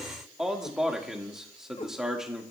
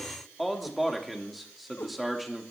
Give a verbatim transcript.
"Odds bodikins," said the sergeant